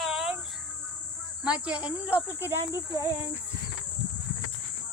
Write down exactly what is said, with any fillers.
మా చెల్లి లోపలికి రండి ఫ్రెండ్స్.